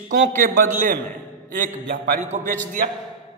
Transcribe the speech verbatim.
सिक्कों के बदले में एक व्यापारी को बेच दिया।